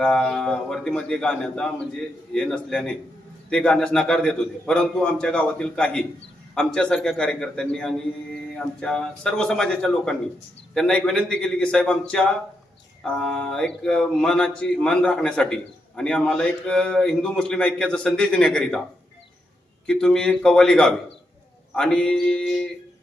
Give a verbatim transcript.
वर्दीमध्ये गाण्याचा म्हणजे हे नसल्याने ते गाण्यास नकार देत होते. परंतु आमच्या गावातील काही आमच्यासारख्या कार्यकर्त्यांनी आणि आमच्या सर्व समाजाच्या लोकांनी त्यांना एक विनंती केली की साहेब आमच्या एक मनाची मन राखण्यासाठी आणि आम्हाला एक हिंदू मुस्लिम ऐक्याचा संदेश देण्याकरिता की तुम्ही कव्वाली गावी आणि